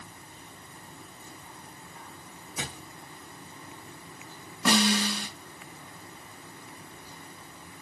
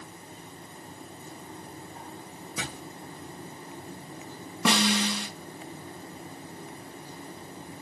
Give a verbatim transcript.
(no speech)